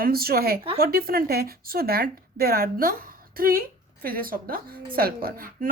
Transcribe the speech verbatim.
Forms जो है वो डिफरेंट है, so that there are the three phases of the sulfur.